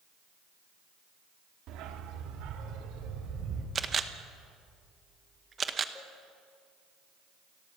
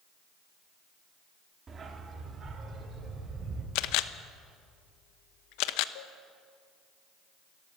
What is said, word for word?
(no speech)